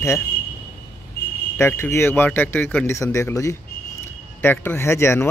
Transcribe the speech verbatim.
है ट्रैक्टर की। एक बार ट्रैक्टर की कंडीशन देख लो जी, ट्रैक्टर है जैनुअन।